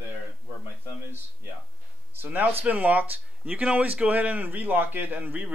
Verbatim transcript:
there where my thumb is. Yeah. So now it's been locked. You can always go ahead and relock it and re